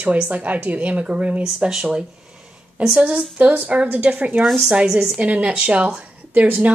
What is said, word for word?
toys like I do, amigurumi especially. And so those, those are the different yarn sizes in a nutshell. There's not